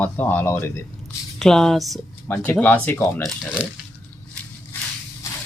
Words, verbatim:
మొత్తం all over ఇది class మంచి క్లాసీ కాంబినేషన్ ఇది